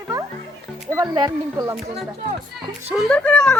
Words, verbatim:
এবার ল্যান্ডিং করলাম ট্রেনটা খুব সুন্দর করে আমার